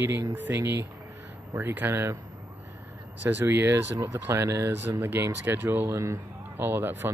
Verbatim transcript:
meeting thingy where he kind of says who he is and what the plan is and the game schedule and all of that fun